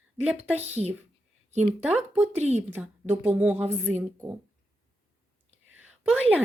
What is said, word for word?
для птахів. Їм так потрібна допомога взимку. Погляньте.